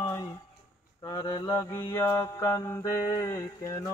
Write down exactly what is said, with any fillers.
তার লাগিয়া কান্দে কেন